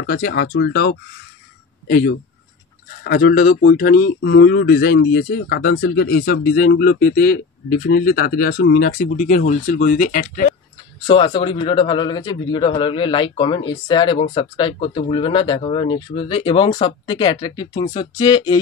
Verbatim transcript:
কাছে আঁচলটাও এই যে আঁচলটা তো পৈঠানি ময়ূর ডিজাইন দিয়েছে। কাতান সিল্কের এইসব ডিজাইনগুলো পেতে ডেফিনেটলি তাড়াতাড়ি আসুন মীনাক্ষী বুটিকের হোলসেল গদিতে অ্যাট্রাক্ট। সো আশা করি ভিডিওটা ভালো লেগেছে। ভিডিওটা ভালো লাগলে লাইক কমেন্ট শেয়ার এবং সাবস্ক্রাইব করতে ভুলবেন না। দেখা হবে নেক্সট ভিডিওতে। এবং সব থেকে অ্যাট্রাকটিভ থিংস হচ্ছে এই